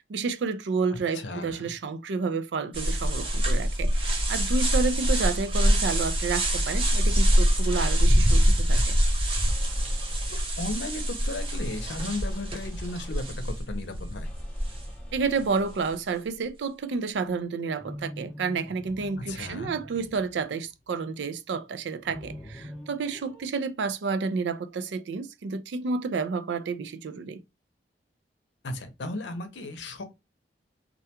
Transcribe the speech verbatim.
বিশেষ করে dual drive আচ্ছা। কিন্তু আসলে সক্রিয়ভাবে ফাইলগুলো সংরক্ষণ করে রাখে। আর দুই স্তরে কিন্তু যাচাইকরণ চালু আপনি রাখতে পারেন। এতে কিন্তু তথ্যগুলো আরো বেশি সুরক্ষিত থাকে। অনলাইনে তথ্য রাখলে সাধারণ ব্যবহারকারীর জন্য আসলে ব্যাপারটা কতটা নিরাপদ হয়? এক্ষেত্রে বড় ক্লাউড সার্ভিসে তথ্য কিন্তু সাধারণত নিরাপদ থাকে। কারণ এখানে কিন্তু আচ্ছা। এনক্রিপশন আর দুই স্তরের যাচাইকরণ যে স্তরটা সেটা থাকে। তবে শক্তিশালী পাসওয়ার্ড আর নিরাপত্তা সেটিংস কিন্তু ঠিকমতো ব্যবহার করাটাই বেশি জরুরি। আচ্ছা, তাহলে আমাকে শক্ত